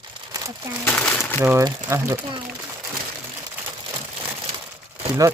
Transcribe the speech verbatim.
ขอบใจโดยอ่ะกินรส